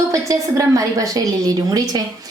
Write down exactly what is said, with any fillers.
પચાસ ગ્રામ મારી પાસે લીલી ડુંગળી છે,